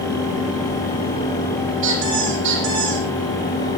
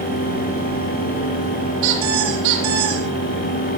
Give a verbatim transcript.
(no speech)